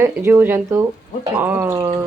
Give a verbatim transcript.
जीवजंतू